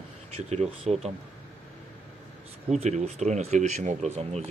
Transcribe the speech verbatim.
четырехсотом скутере устроено следующим образом.